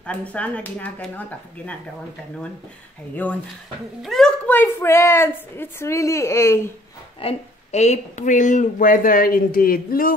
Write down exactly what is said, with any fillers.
Ano sana ginaganon, tapos ginagawang ganon. Ayun. Look, my friends! It's really a an April weather indeed. Look.